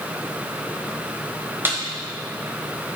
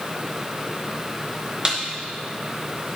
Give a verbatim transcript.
(no speech)